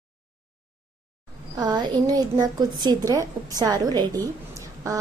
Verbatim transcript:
ಇನ್ನು ಇದನ್ನ ಕುದಿಸಿದ್ರೆ ಉಪ್ಸಾರು ರೆಡಿ.